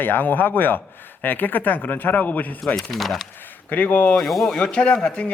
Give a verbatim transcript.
양호하고요. 예, 깨끗한 그런 차라고 보실 수가 있습니다. 그리고 요거 요 차량 같은 경우